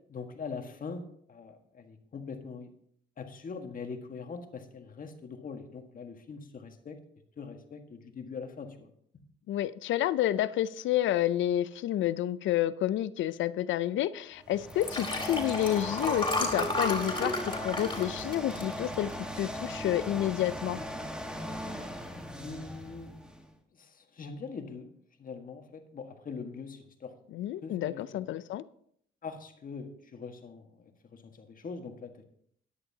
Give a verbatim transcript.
Donc là, la fin, heu, elle est complètement i absurde, mais elle est cohérente parce qu'elle reste drôle et donc là, le film se respecte et te respecte du début à la fin, tu vois? Oui, tu as l'air de d'apprécier, heu, les films donc heu, comiques, ça peut t'arriver. Est-ce que tu privilégies aussi parfois les histoires qui font réfléchir ou plutôt celles qui te touchent, heu, immédiatement? Mmh, s j'aime bien les deux finalement, en fait. Bon, après le mieux, c'est une histoire qui te Mmh, fait d'accord, c'est réfléchir intéressant. parce que tu ressens elle te fait ressentir des choses, donc là, tu es